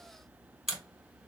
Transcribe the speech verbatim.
(no speech)